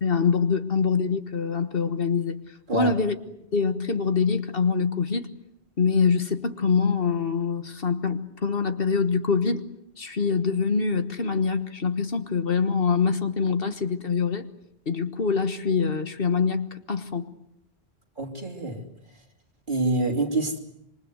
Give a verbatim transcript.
Et un borde un bordélique, heu, un peu organisé. Moi, la Ouais. vérité, c'était, heu, très bordélique avant le covid, mais je sais pas comment, heu, enfin, pen pendant la période du covid, je suis, heu, devenue, heu, très maniaque. J'ai l'impression que vraiment, heu, ma santé mentale s'est détériorée et du coup, là, je suis, heu, je suis un maniaque à fond. OK et heu, une ques